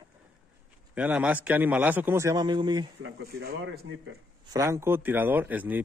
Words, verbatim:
Vean nada más qué animalazo. ¿Cómo se llama, amigo Miguel? Francotirador Sniper. Francotirador Sniper.